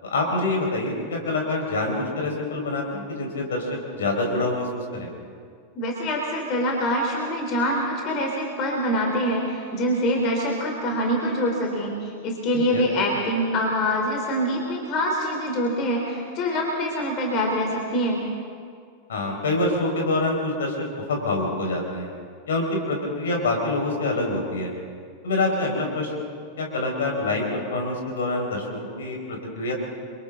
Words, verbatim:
आप मुझे ये बताइए क्या कलाकार जानबूझकर ऐसे फ़िल्म बनाते हैं कि जिनसे दर्शक ज़्यादा जुड़ाव महसूस करें? वैसे अक्सर कलाकार शो में जानबूझकर ऐसे पल बनाते हैं जिनसे दर्शक खुद कहानी को जोड़ सकें। इसके लिए ठीक है। वे एक्टिंग, आवाज या संगीत में खास चीजें जोड़ते हैं जो लंबे समय तक याद रह सकती हैं। हाँ, कई बार शो के दौरान कुछ दर्शक बहुत भावुक हो जाते हैं या उनकी प्रतिक्रिया बाकी लोगों से अलग होती है। तो मेरा आपसे अगला प्रश्न, क्या कलाकार लाइव परफ़ॉर्मेंस के दौरान दर्शकों की प्रतिक्रिया